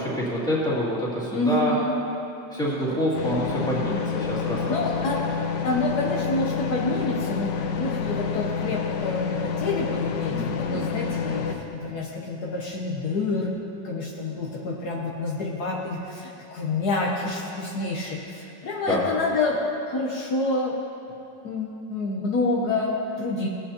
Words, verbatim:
Кипеть вот этого, вот это сюда, угу. Все в духовку, оно все поднимется сейчас. Ну, а, оно, конечно, может и поднимется, но если вот тот хлеб, который мы хотели бы иметь, ну, знаете, например, с какими-то большими дырками, чтобы он был такой прям вот ноздреватый, такой мякиш, вкуснейший. Прямо да. Это надо хорошо, много трудить.